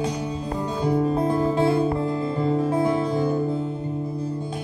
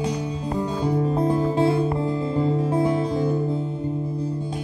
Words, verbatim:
(no speech)